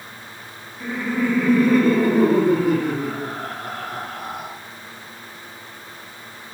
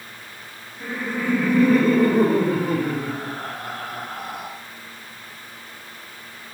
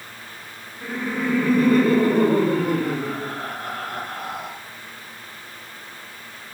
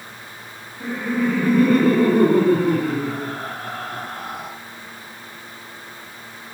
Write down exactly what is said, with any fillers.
(no speech)